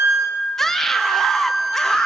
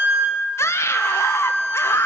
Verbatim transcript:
(no speech)